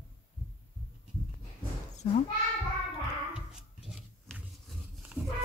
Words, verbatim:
So.